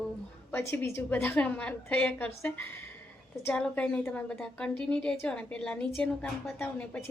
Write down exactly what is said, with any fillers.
પછી બીજું બધા કામ થયા કરશે. તો ચાલો કંઈ નહીં, તમે બધા કન્ટિન્યુ રહેજો અને પહેલાં નીચેનું કામ પતાવું ને પછી